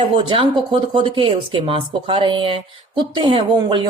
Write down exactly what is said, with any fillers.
वो जांग को खोद खोद के उसके मांस को खा रहे हैं। कुत्ते हैं वो उंगलियों